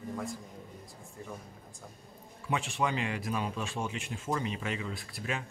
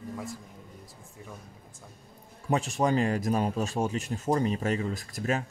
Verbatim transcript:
внимательно и сконцентрированно до конца. К матчу с вами «Динамо» подошло в отличной форме, не проигрывали с октября.